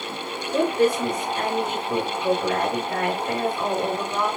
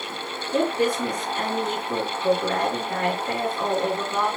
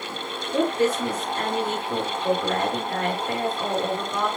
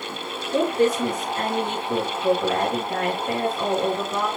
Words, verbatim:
Good business, and equal popularity by fans all over God.